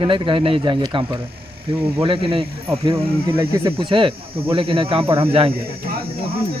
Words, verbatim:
नहीं तो कहे नहीं जाएंगे काम पर। फिर वो बोले कि नहीं, और फिर उनकी लड़की से पूछे तो बोले कि नहीं काम पर हम जाएंगे।